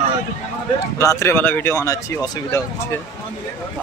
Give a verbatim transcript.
রাত্রে বেলা ভিডিও বানাচ্ছি, অসুবিধা হচ্ছে।